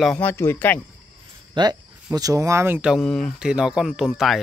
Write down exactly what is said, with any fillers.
là hoa chuối cảnh. Đấy, một số hoa mình trồng thì nó còn tồn tại